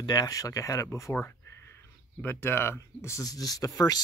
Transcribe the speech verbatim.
the dash like I had it before. But uh, this is just the first